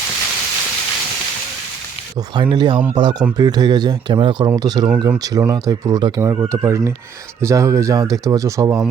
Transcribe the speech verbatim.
তো ফাইনালি আম পাড়া কমপ্লিট হয়ে গেছে। ক্যামেরা করার মতো সেরকম কেমন ছিল না, তাই পুরোটা ক্যামেরা করতে পারিনি। তো যাই হোক, এই যা দেখতে পাচ্ছ সব আম